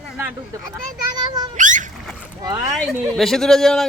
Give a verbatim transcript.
না ডুব দেব না। ভয় নেই, বেশি দূরে যেও না।